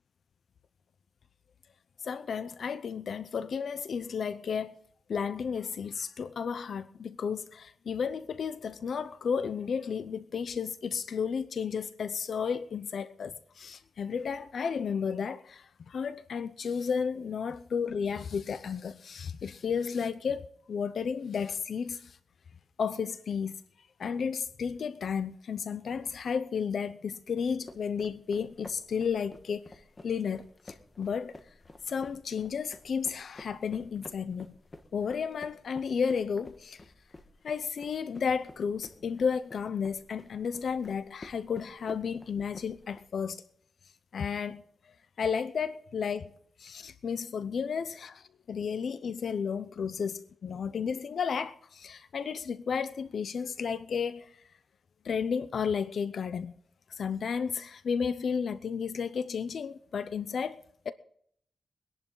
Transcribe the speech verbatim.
Sometimes I think that forgiveness is like a planting a seeds to our heart because even if it is does not grow immediately with patience, it slowly changes as soil inside us. Every time I remember that hurt and chosen not to react with the anger, it feels like a watering that seeds of his peace, and it's take a time, and sometimes I feel that discouraged when the pain is still like a linear, but some changes keeps happening inside me. Over a month and a year ago, I see that grows into a calmness and understand that I could have been imagined at first. And I like that, like, means forgiveness really is a long process, not in the single act, and it requires the patience like a trending or like a garden. Sometimes we may feel nothing is like a changing, but inside